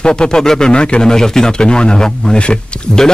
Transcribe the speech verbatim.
Pas, pas probablement que la majorité d'entre nous en avons, en effet. De